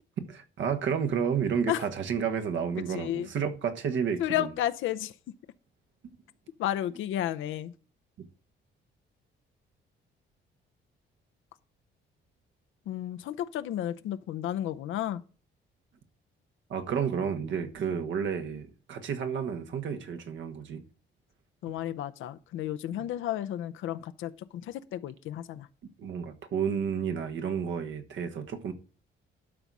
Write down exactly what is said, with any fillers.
아, 그럼, 그럼. 이런 게 다 자신감에서 나오는 거라고. 그치. 수렵과 채집의 기본. 수렵과 채집. 말을 웃기게 하네. 음, 성격적인 면을 좀 더 본다는 거구나. 아, 그럼, 그럼. 이제 그, 원래 같이 살려면 성격이 제일 중요한 거지. 너 말이 맞아. 근데 요즘 현대 사회에서는 그런 가치가 조금 퇴색되고 있긴 하잖아. 뭔가 돈이나 이런 거에 대해서 조금